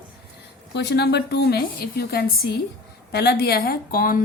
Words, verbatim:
question number two में if you can see, पहला दिया है कौन